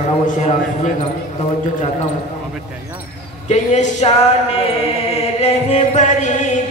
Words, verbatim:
वो शेर आप सुनिएगा, तवज्जो चाहता हूँ कि ये शान रहबरी